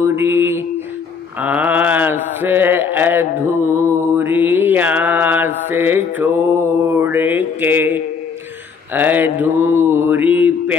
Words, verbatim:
आस अधूरी आस छोड़ के अधूरी